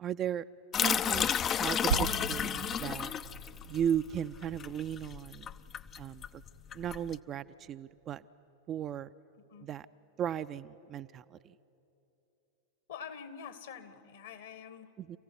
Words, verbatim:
Are there any kind of positive things that you can kind of lean on um, for not only gratitude, but for Mhm. that thriving mentality? Well, I mean, yeah, certainly. I I am Mhm.